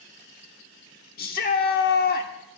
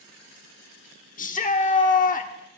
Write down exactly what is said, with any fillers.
Shit!